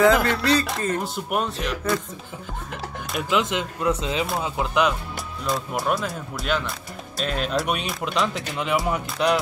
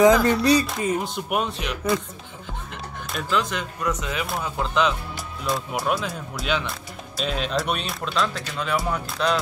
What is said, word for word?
Dame Mickey. Un suponcio. Entonces procedemos a cortar los morrones en juliana. Eh, algo bien importante que no le vamos a quitar